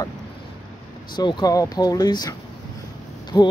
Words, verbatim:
So-called police